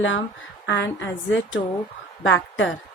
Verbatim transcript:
and azotobacter.